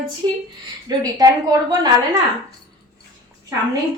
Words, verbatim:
একটু রিটার্ন করবো, নালে না সামনেই